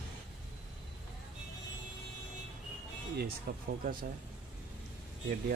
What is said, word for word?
ये इसका फोकस है, ये